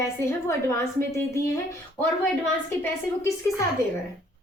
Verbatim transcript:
पैसे हैं वो एडवांस में दे दिए हैं, और वो एडवांस के पैसे वो किसके साथ दे रहा है?